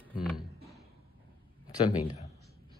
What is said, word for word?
嗯，证明的。